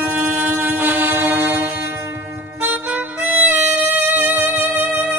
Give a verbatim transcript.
(no speech)